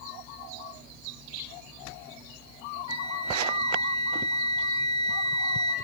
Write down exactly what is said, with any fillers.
(no speech)